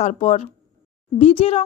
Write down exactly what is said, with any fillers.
তারপর বীজের